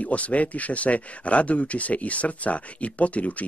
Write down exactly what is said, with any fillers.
osvetiše se, radujući se iz srca i potirući